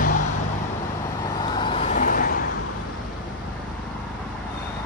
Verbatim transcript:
(no speech)